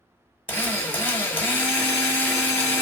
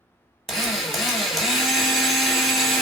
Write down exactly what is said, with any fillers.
(no speech)